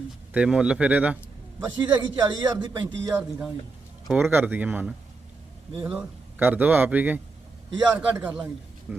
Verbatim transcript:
ਤੇ ਮੁੱਲ ਫਿਰ ਇਹਦਾ ਬੱਸੀ ਦਾ ਕੀ ਚਾਲੀ ਹਜ਼ਾਰ ਦੀ ਪੈਂਤੀ ਹਜ਼ਾਰ ਦੀ ਦਾਂਗੇ। ਹੋਰ ਕਰ ਦਈਏ ਮਨ ਵੇਖ ਲਓ ਕਰ ਦੋ ਆਪ ਹੀ ਗਏ ਹਜ਼ਾਰ ਘੱਟ ਕਰ ਲਾਂਗੇ।